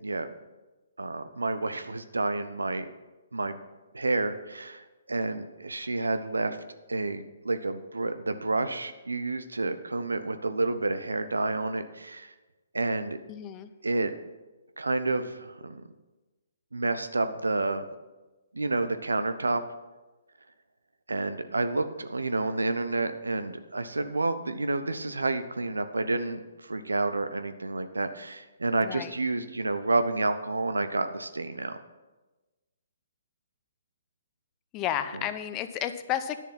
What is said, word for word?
Yeah, uh, my wife was dyeing my my hair, and she had left a like a br the brush you use to comb it with a little bit of hair dye on it, and Mhm. it kind of, um, messed up the you know, the countertop. And I looked, uh, you know, on the internet and I said, "Well, th you know, this is how you clean it up." I didn't freak out or anything like that. And I just Right. used, you know, rubbing alcohol and I got the stain out. Yeah, I So mean, it's it's best to